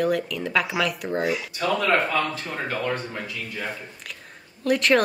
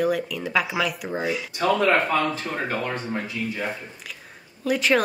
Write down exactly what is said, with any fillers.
feel it in the back of my throat. Tell them that I found two hundred dollars in my jean jacket. Literally.